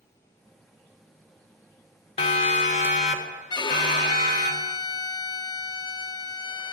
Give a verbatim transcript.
(no speech)